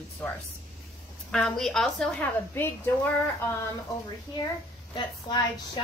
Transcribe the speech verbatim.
source. Um, we also have a big door um, over here that slides shut.